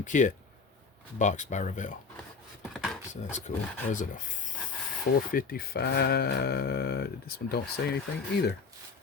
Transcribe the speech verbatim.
kit boxed by Revell. So that's cool. Was it a four fifty-five? This one don't say anything either.